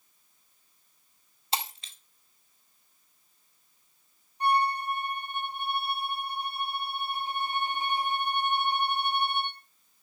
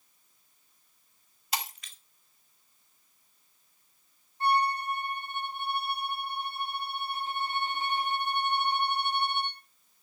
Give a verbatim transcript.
(no speech)